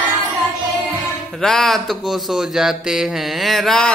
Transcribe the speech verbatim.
रात को सो जाते हैं, रात